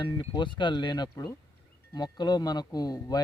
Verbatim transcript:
అన్ని పోషకాలు లేనప్పుడు మొక్కలో మనకు